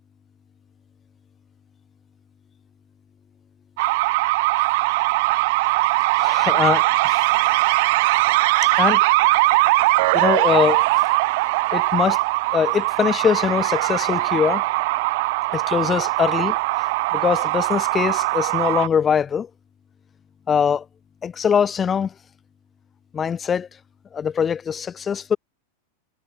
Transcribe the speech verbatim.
uh, and you know uh, it must uh, it finishes you know successful cure. It closes early because the business case is no longer viable. uh, Excelos you know mindset, uh, the project is successful